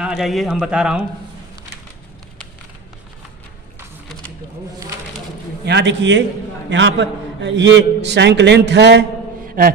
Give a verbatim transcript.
आ जाइए, हम बता रहा हूँ। यहाँ देखिए, यहाँ पर ये शैंक लेंथ है,